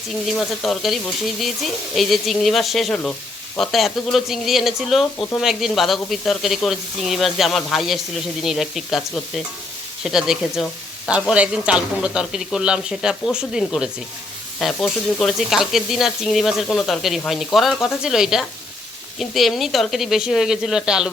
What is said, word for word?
চিংড়ি মাছের তরকারি বসিয়ে দিয়েছি। এই যে চিংড়ি মাছ শেষ হলো, কত এতগুলো চিংড়ি এনেছিল। প্রথম একদিন বাঁধাকপির তরকারি করেছি চিংড়ি মাছ দিয়ে, আমার ভাই এসেছিলো সেদিন ইলেকট্রিক কাজ করতে, সেটা দেখেছো। তারপর একদিন চাল কুমড়ো তরকারি করলাম, সেটা পরশু দিন করেছি। হ্যাঁ পরশু দিন করেছি, কালকের দিন আর চিংড়ি মাছের কোনো তরকারি হয়নি। করার কথা ছিল এটা, কিন্তু এমনি তরকারি বেশি হয়ে গেছিলো, একটা আলু